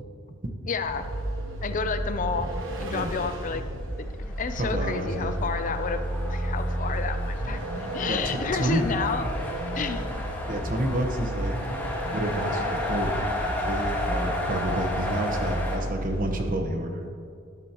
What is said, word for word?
Yeah, and go to like the mall and drop you off for like the day. And it's so crazy how far that would have, how far that went back then. Versus now. Yeah, twenty bucks is like, whatever it's for, for the whole thing. Now it's like, that's like a one Chipotle order.